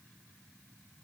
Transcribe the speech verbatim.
(no speech)